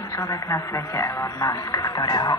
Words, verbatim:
Człowiek na svete Elon Musk, ktorého